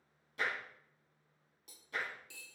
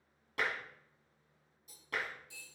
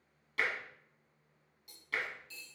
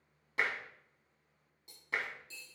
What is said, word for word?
(no speech)